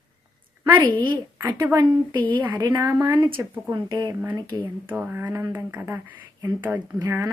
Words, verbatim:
మరి అటువంటి హరినామాన్ని చెప్పుకుంటే మనకి ఎంతో ఆనందం కదా, ఎంతో జ్ఞానం